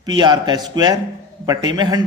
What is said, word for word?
P R का square बटे में हंड्रेड।